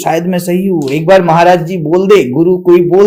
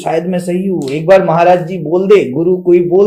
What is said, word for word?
शायद मैं सही हूँ, एक बार महाराज जी बोल दे, गुरु कोई बोल